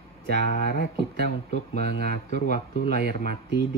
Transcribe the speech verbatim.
Cara kita untuk mengatur waktu layar mati di